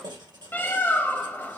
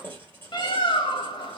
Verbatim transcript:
(no speech)